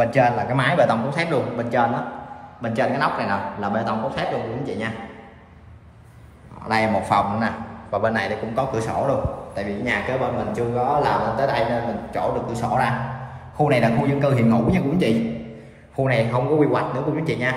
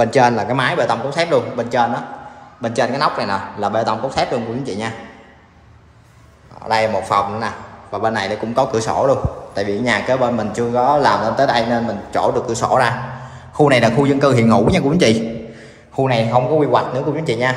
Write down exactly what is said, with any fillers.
Bên trên là cái máy bê tông cốt thép luôn, bên trên đó, bên trên cái nóc này nè là bê tông cốt thép luôn quý anh chị nha. Ở đây một phòng nữa nè, và bên này thì cũng có cửa sổ luôn. Tại vì nhà kế bên mình chưa có làm lên tới đây nên mình chỗ được cửa sổ ra. Khu này là khu dân cư hiện hữu nha quý anh chị. Khu này không có quy hoạch nữa quý anh chị nha.